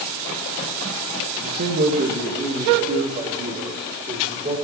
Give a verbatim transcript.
Same way that the